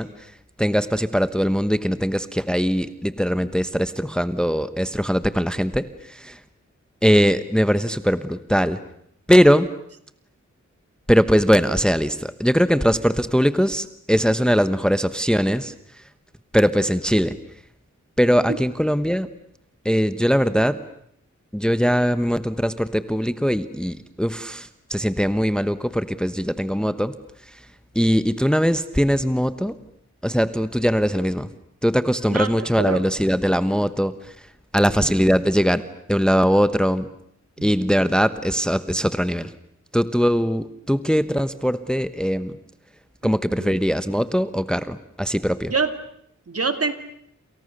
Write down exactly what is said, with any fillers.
tenga espacio para todo el mundo y que no tengas que ahí literalmente estar estrujando, estrujándote con la gente. Eh, me parece súper brutal. Pero, pero pues bueno, o sea, listo. Yo creo que en transportes públicos esa es una de las mejores opciones, pero pues en Chile. Pero aquí en Colombia, eh, yo la verdad, yo ya me monto en transporte público y, y uff, se siente muy maluco porque pues yo ya tengo moto. Y, y tú una vez tienes moto, o sea, tú, tú ya no eres el mismo. Tú te acostumbras mucho a la velocidad de la moto, a la facilidad de llegar de un lado a otro. Y de verdad es, o- es otro nivel. ¿Tú, tú, tú qué transporte em, como que preferirías, moto o carro? Así propio. Yo, yo tengo